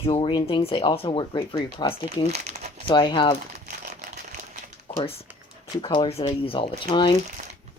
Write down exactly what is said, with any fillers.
jewelry and things. They also work great for your cross stitching. So I have, of course, two colors that I use all the time.